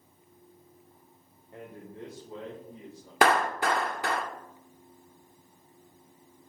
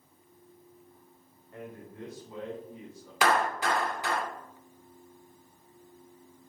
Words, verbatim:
And in this way he is